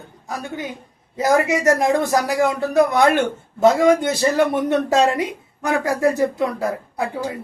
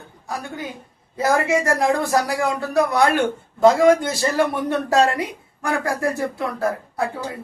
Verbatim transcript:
అందుకని ఎవరికైతే నడుము సన్నగా ఉంటుందో వాళ్ళు భగవద్ విషయంలో ముందుంటారని మన పెద్దలు చెప్తూ ఉంటారు. అటువంటి